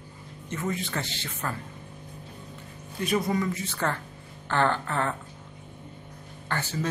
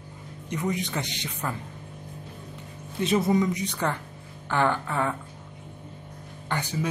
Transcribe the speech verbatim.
Il faut jusqu'à chercher femme. Les gens vont même jusqu'à à, à, à se mettre